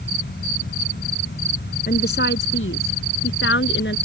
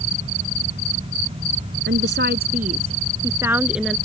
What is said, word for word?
And besides these, he found in a